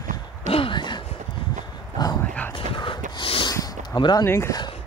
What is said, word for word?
Oh my god. Oh my god. I'm running.